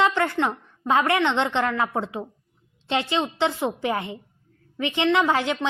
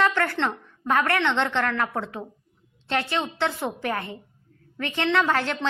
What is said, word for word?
हा प्रश्न भाबड्या नगरकरांना पडतो. त्याचे उत्तर सोपे आहे. विखेंना भाजपमध्ये